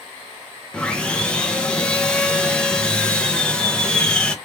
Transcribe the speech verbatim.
(no speech)